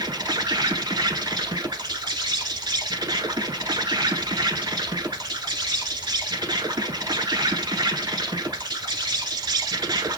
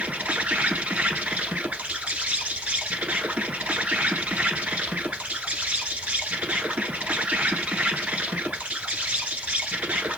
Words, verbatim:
(no speech)